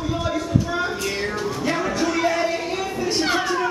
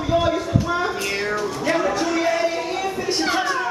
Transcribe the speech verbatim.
Here we go.